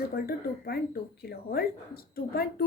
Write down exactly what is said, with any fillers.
equal to two point two kilovolt, two point two